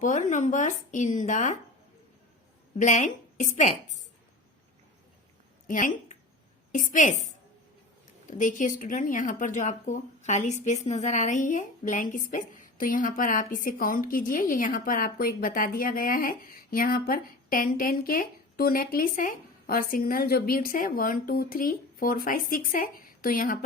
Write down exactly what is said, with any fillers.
four numbers in the blank space. blank space. तो देखिए student, यहाँ पर जो आपको खाली स्पेस नजर आ रही है, ब्लैंक स्पेस, तो यहाँ पर आप इसे काउंट कीजिए. ये यहाँ पर आपको एक बता दिया गया है. यहाँ पर टेन टेन के टू नेकलेस है और सिग्नल जो बीड्स है one two three four five six है. तो यहाँ पर